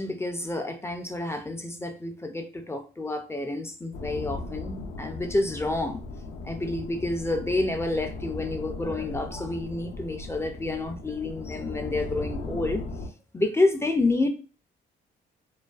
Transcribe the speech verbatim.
because uh, at times what happens is that we forget to talk to our parents very often, and which is wrong, I believe, because uh, they never left you when you were growing up. So we need to make sure that we are not leaving them when they are growing old, because they need